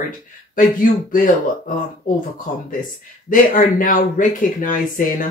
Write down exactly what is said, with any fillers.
but you will um, overcome this. They are now recognizing